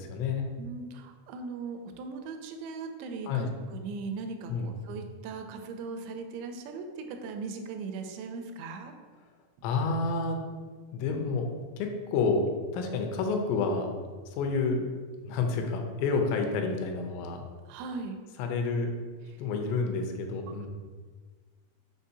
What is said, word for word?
すよね。うん、あの、お友達であったり、家はい。族に何かこう、うん。そういった活動をされていらっしゃるっていう方は身近にいらっしゃいますか？ああ、でも、結構確かに家族はそういう、なんていうか、絵を描いたりみたいなのははい。される人もいるんですけど、うん。